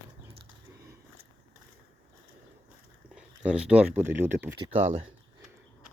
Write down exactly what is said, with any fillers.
Зараз дощ буде, люди повтікали.